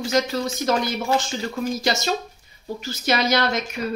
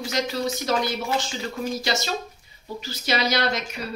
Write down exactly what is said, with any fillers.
Vous êtes aussi dans les branches de communication, donc tout ce qui a un lien avec euh,